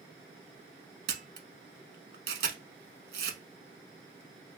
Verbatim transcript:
(no speech)